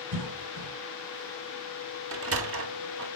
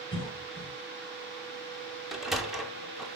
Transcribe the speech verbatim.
(no speech)